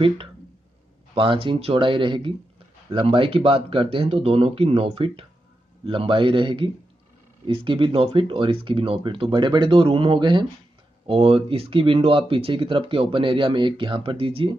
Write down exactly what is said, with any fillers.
Feet पाँच inch चौड़ाई रहेगी। लंबाई की बात करते हैं तो दोनों की नौ फीट लंबाई रहेगी, इसकी भी नौ फीट और इसकी भी नौ फीट। तो बड़े बड़े दो रूम हो गए हैं। और इसकी विंडो आप पीछे की तरफ के ओपन एरिया में एक यहाँ पर दीजिए